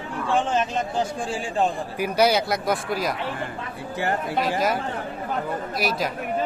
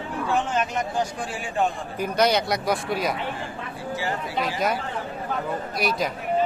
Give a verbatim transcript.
এক লাখ দশ করে তিনটায় এক লাখ দশ করিয়া এইটা এবং এইটা